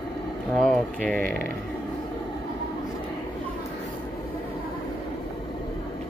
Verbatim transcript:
Oke.